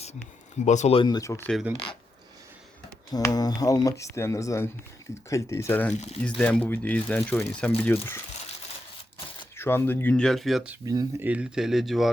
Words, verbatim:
Bas olayını da çok sevdim. Ee, almak isteyenler zaten kaliteyi zaten izleyen, bu videoyu izleyen çoğu insan biliyordur. Şu anda güncel fiyat bin elli TL civarı.